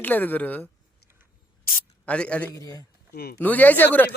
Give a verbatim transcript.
లేదు గురు, అది అది నువ్వు చేసే గురు.